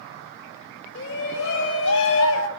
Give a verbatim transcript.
(no speech)